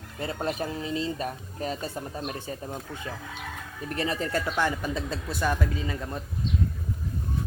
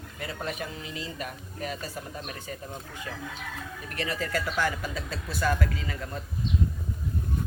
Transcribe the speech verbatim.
Meron pala siyang iniinda, kaya tayo sa mata, may reseta naman po siya. Ibigyan natin kahit pa paano, pandagdag po sa pabili ng gamot.